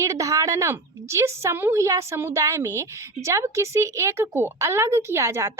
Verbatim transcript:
निर्धारणम, जिस समूह या समुदाय में जब किसी एक को अलग किया जाता